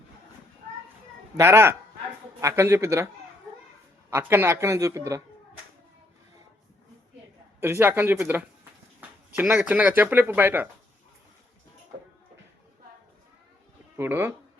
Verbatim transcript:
దారా అక్కని చూపిద్దురా, అక్కని అక్కని చూపిద్దురా, రిషి అక్కని చూపిద్దురా, చిన్నగా చిన్నగా చెప్పులు ఇప్పు బయట. ఇప్పుడు